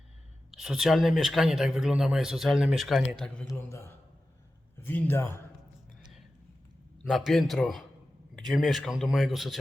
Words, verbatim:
Socjalne mieszkanie, tak wygląda moje socjalne mieszkanie, tak wygląda winda na piętro, gdzie mieszkam, do mojego socjalnego